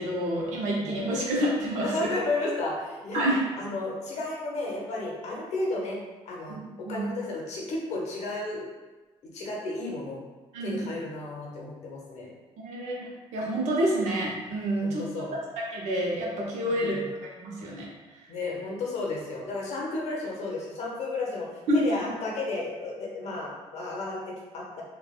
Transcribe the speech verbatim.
けど、今一気に欲しくなってます。あ、なんか思いました。いや、はい。あの、違いもね、やっぱりある程度ね、あの、うんお金をうん。出せば、ち結構違う違っていいもの、手にうん。入るなって思ってますね。へえ、いや、ほんとですね。うん、ちょっとほんとそう。出すだけで、やっぱ QOL ってうん。上がりますよね。ね、ほんとそうですよ。だからシャンプーブラシもそうですよ。シャンプーブラシも手で洗うだけで、うで、まあ、あ上がってきあった